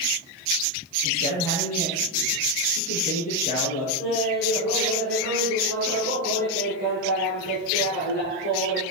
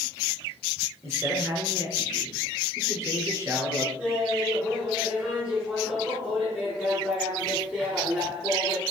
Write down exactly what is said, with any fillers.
Misalnya hari ini itu jadi jauh jauh.